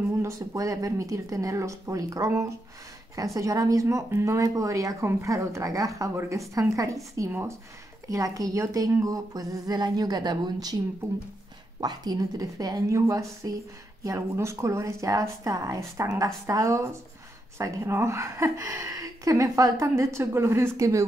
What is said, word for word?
el mundo se puede permitir tener los policromos. Fíjense, yo ahora mismo no me podría comprar otra caja porque están carísimos. Y la que yo tengo, pues es del año Gatabun Chimpum. Buah, tiene trece años o así. Y algunos colores ya hasta están gastados. O sea que no, que me faltan de hecho colores que me